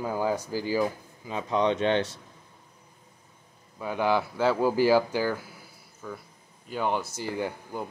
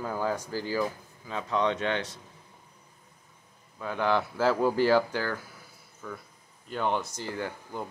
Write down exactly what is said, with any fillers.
my last video, and I apologize, but uh, that will be up there for y'all to see the little